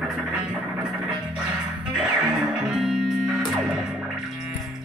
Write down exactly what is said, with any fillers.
(no speech)